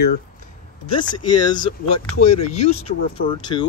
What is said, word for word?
Here, this is what Toyota used to refer to